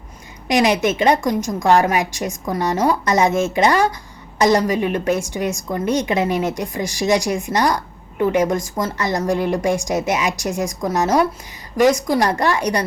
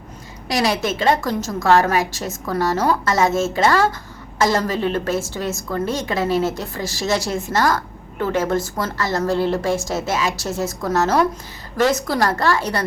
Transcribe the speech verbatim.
నేనైతే ఇక్కడ కొంచెం కారం యాడ్ చేసుకున్నాను. అలాగే ఇక్కడ అల్లం వెల్లుల్లి పేస్ట్ వేసుకోండి. ఇక్కడ నేనైతే ఫ్రెష్గా చేసిన టూ టేబుల్ స్పూన్ అల్లం వెల్లుల్లి పేస్ట్ అయితే యాడ్ చేసేసుకున్నాను. వేసుకున్నాక ఇదంతా